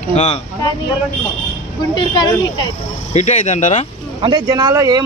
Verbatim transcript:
గుంటూరు కారం హిట్ అవుతుంది హిట్ అవుతుంది అంటారా? అంటే జనాలు ఏం